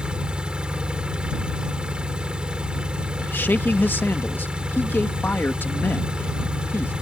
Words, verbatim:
Shaking his sandals, he gave fire to men.